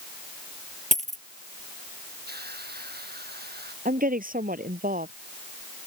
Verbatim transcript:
I'm getting somewhat involved.